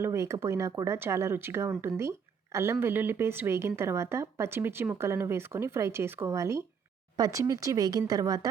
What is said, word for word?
వేయకపోయినా కూడా చాలా రుచిగా ఉంటుంది. అల్లం వెల్లుల్లి పేస్ట్ వేగిన తర్వాత పచ్చిమిర్చి ముక్కలను వేసుకొని ఫ్రై చేసుకోవాలి. పచ్చిమిర్చి వేగిన తర్వాత